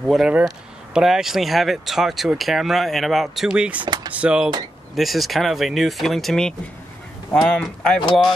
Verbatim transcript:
whatever, but I actually haven't talked to a camera in about two weeks, so this is kind of a new feeling to me. Um, I vlog